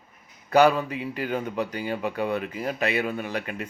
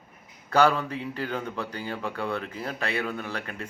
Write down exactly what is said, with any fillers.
Car வந்து interior வந்து பார்த்தீங்க பக்காவாக இருக்குங்க. டயர் வந்து நல்ல கண்டிஷன்